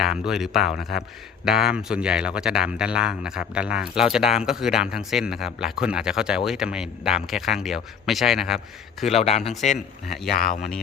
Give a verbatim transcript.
ดามด้วยหรือเปล่านะครับดามส่วนใหญ่เราก็จะดามด้านล่างนะครับด้านล่างเราจะดามก็คือดามทั้งเส้นนะครับหลายคนอาจจะเข้าใจว่าเฮ้ยทำไมดามแค่ข้างเดียวไม่ใช่นะครับคือเราดามทั้งเส้นนะฮะยาวมานี่